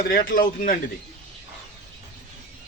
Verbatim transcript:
పది లీటర్లు అవుతుందండి ఇది.